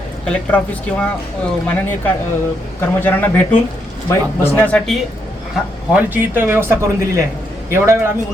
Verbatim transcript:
Collector office किंवा माननीय कर्मचाऱ्यांना भेटून बसण्यासाठी हॉलची इथं व्यवस्था करून दिलेली आहे. एवढा वेळ आम्ही